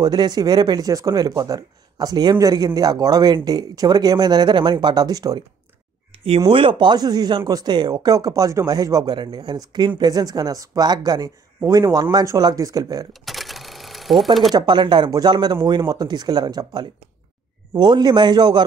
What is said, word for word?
వదిలేసి వేరే పెళ్లి చేసుకొని వెళ్ళిపోతారు. అసలు ఏం జరిగింది, ఆ గొడవ ఏంటి, చివరికి ఏమైంది అనేది remaining part of the story. ఈ మూవీలో పాజిటివ్ విషయానికి వస్తే ఒకే ఒక్క పాజిటివ్ మహేష్ బాబు గారు అండి. ఆయన స్క్రీన్ ప్రెజెన్స్ కానీ స్క్వాగ్ కానీ మూవీని వన్ మ్యాన్ షో లాగా తీసుకెళ్ళిపోయారు. ఓపెన్గా చెప్పాలంటే ఆయన భుజాల మీద మూవీని మొత్తం తీసుకెళ్లారని చెప్పాలి. ఓన్లీ మహేష్ బాబు గారు